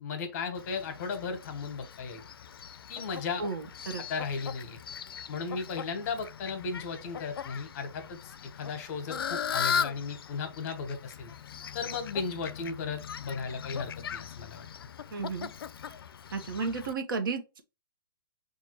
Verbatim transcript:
मध्ये काय होतंय आठवडाभर थांबून बघता यायचं. ती मजा हो, खरंच. आता राहिली नाहीये. म्हणून मी पहिल्यांदा बघताना बिंज वॉचिंग करत नाही. अर्थातच एखादा शो जर खूप आवडला आणि मी पुन्हा-पुन्हा बघत असेल, तर मग बिंज वॉचिंग करत बघायला काही हरकत नाही असं मला वाटतं. हं, हं. अच्छा, म्हणजे तुम्ही कधीच